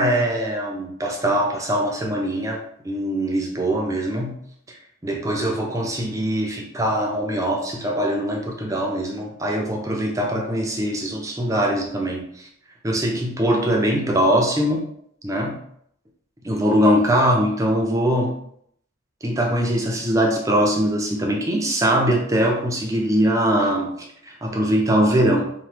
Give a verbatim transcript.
É, passar, passar uma semaninha em Lisboa mesmo. Depois eu vou conseguir ficar home office trabalhando lá em Portugal mesmo. Aí eu vou aproveitar para conhecer esses outros lugares também. Eu sei que Porto é bem próximo, né? Eu vou alugar um carro, então eu vou tentar conhecer essas cidades próximas assim também. Quem sabe até eu conseguiria aproveitar o verão.